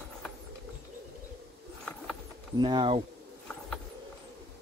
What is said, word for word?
Now,